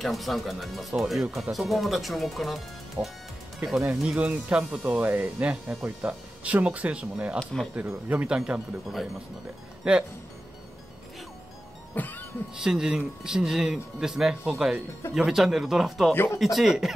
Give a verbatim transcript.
キャンプ参加になりますので、そういう形でそこはまた注目かなと。結構ね、はい、に軍キャンプと、えーね、こういった注目選手もね集まっている読谷キャンプでございますので、はい、で新人新人ですね、今回予備チャンネルドラフトいちい